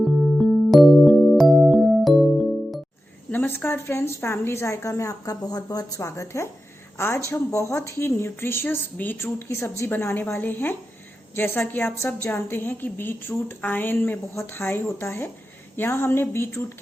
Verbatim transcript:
नमस्कार friends, family जायका में आपका बहुत बहुत स्वागत है। आज हम बहुत ही न्यूट्रिशियस बीट रूट की सब्जी बनाने वाले हैं। जैसा कि आप सब जानते हैं कि बीट रूट आयरन में बहुत हाई होता है। यहाँ हमने बीट रूट